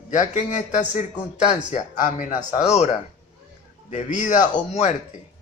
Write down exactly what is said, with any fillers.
ya que en estas circunstancias amenazadoras de vida o muerte